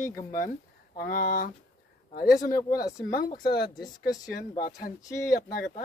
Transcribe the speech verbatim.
gemen anga yesu me pon asimang baksa discussion ba chanchi apna gata